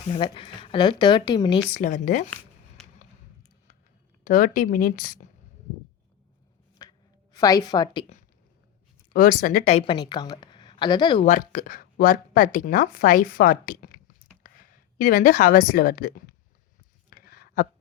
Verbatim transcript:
Hour அதாவது thirty மினிட்ஸில் வந்து thirty minutes five forty words வந்து டைப் பண்ணியிருக்காங்க. அதாவது அது ஒர்க்கு ஒர்க் பார்த்திங்கன்னா ஃபைவ் ஃபார்ட்டி, இது வந்து ஹவர்ஸில் வருது.